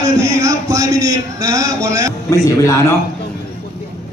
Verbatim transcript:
นาทีครับไฟมินิทนะฮะหมดแล้วไม่เสียเวลาเนาะ